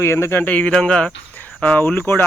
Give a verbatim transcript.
ఎందుకంటే ఈ విధంగా ఉల్లికోడి